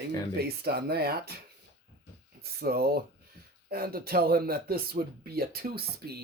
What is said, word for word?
Andy. based on that. So, and to tell him that this would be a two-speed.